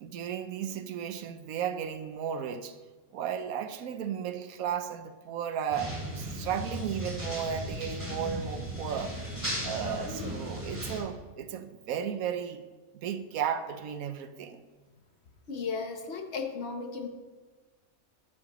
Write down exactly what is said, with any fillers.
During these situations, they are getting more rich, while actually the middle class and the poor are struggling even more and they're getting more and more poor. Uh, so it's a it's a very very big gap between everything. Yes, like economic